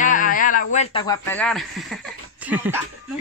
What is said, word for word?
Allá a la vuelta fue a pegar.